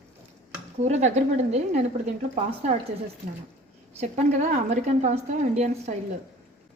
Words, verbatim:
కూర దగ్గర పడింది. నేను ఇప్పుడు దీంట్లో పాస్తా యాడ్ చేసేస్తున్నాను. చెప్పాను కదా అమెరికన్ పాస్తా ఇండియన్ స్టైల్లో.